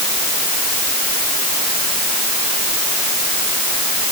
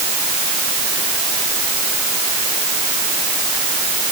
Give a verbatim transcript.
(no speech)